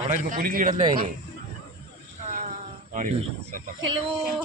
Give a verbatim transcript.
അവിടെ കുലുക്കി ഇടല്ലേ അതിന്. ഹലോ